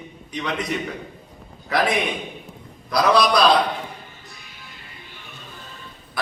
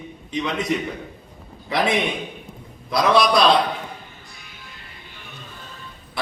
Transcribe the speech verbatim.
ఇవన్నీ చెప్పారు. కానీ తర్వాత